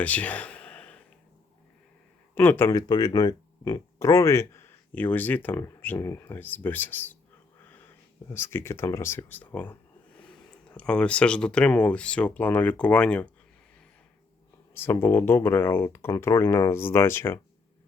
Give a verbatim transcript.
Ну, там, відповідно, крові і УЗІ, там вже навіть збився, скільки там раз його ставало. Але все ж дотримувалися всього плану лікування. Все було добре, а от контрольна здача